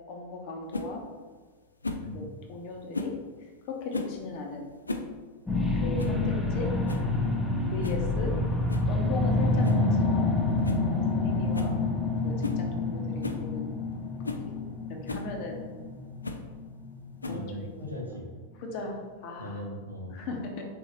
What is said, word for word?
업무 강도와 뭐 동료들이 그렇게 좋지는 않은 그 선택지 vs 연봉은 살짝 많지만 선생님과 그 직장 동료들이 좋은 커피 이렇게 하면은 뭐죠? 부자지. 부자. 아.